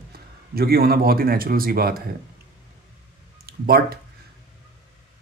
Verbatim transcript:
जो कि होना बहुत ही नेचुरल सी बात है। बट